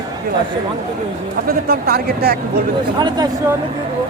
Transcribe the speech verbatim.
আপনাদের টার্গেটটা এখন বলবেন? সাড়ে চারশো হলে দিয়ে দেবো।